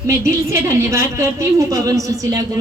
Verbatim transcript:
मैं दिल से धन्यवाद करती हूँ पवन सुशीला गुरु